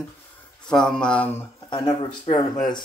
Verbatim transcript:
from um, another experiment with